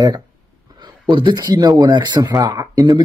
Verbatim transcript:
war dadkiina wanaagsan raaca.